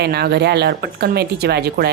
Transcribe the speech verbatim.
ना घरी आल्यावर पटकन मेथीची भाजी खुडायला